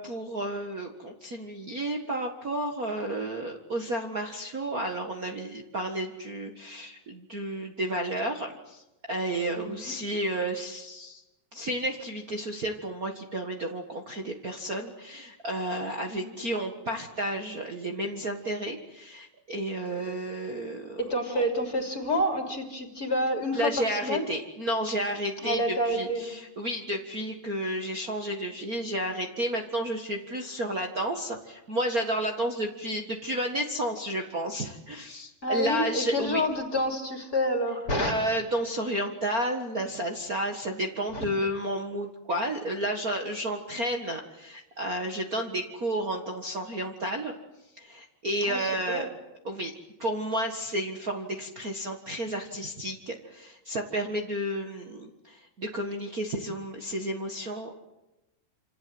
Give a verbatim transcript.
Pour, heu, continuer par rapport, heu, aux arts martiaux, alors on avait parlé du de des valeurs et Mmh. aussi, heu, c c'est une activité sociale pour moi qui permet de rencontrer des personnes, heu, avec qui on partage les mêmes intérêts et Et heu, t'en on fais, t'en fais souvent? Tu, tu t'y vas une là, fois j'ai par semaine? arrêté. Non, j'ai Ah arrêté là, t'as depuis, arrêté. oui, depuis que j'ai changé de vie, j'ai arrêté. Maintenant, je suis plus sur la danse. Moi, j'adore la danse depuis, depuis ma naissance, je pense. Ah oui? Là, Et je- quel oui, genre de danse tu fais alors? euh, danse orientale, la salsa, ça dépend de mon mood, quoi. Là, j'en- j'entraîne, euh, je donne des cours en danse orientale. Et Ah euh, super. oui, pour moi, c'est une forme d'expression très artistique. Ça permet de, de communiquer ses, om- ses émotions